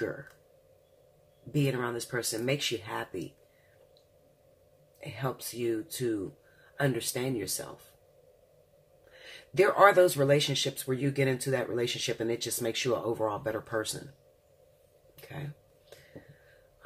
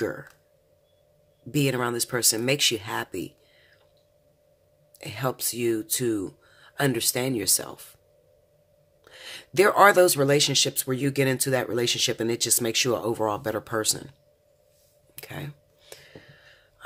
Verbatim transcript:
after being around this person makes you happy. It helps you to understand yourself. There are those relationships where you get into that relationship and it just makes you an overall better person. Okay.